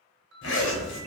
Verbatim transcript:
(no speech)